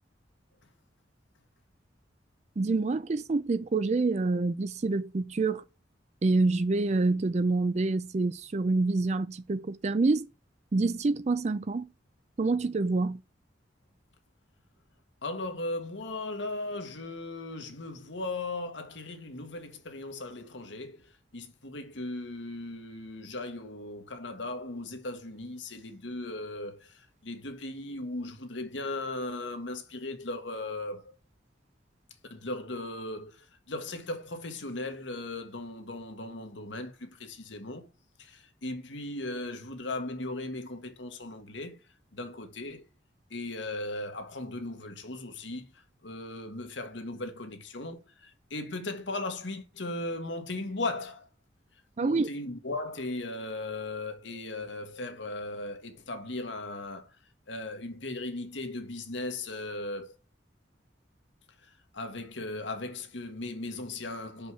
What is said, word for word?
Dis-moi, quels sont tes projets euh, d'ici le futur? Et je vais euh, te demander, c'est sur une vision un petit peu court-termiste, d'ici trois cinq ans, comment tu te vois? Alors, euh, moi, là, je, je me vois acquérir une nouvelle expérience à l'étranger. Il se pourrait que j'aille au Canada ou aux États-Unis. C'est les deux, euh, les deux pays où je voudrais bien m'inspirer de leur, euh, de leur, de, de leur secteur professionnel euh, dans, dans, dans mon domaine, plus précisément. Et puis, euh, je voudrais améliorer mes compétences en anglais, d'un côté, et euh, apprendre de nouvelles choses aussi, euh, me faire de nouvelles connexions, et peut-être par la suite euh, monter une boîte. Ah oui, Monter une boîte et, euh, et euh, faire euh, établir un- euh, une pérennité de business euh, avec, euh, avec ce que mes, mes anciens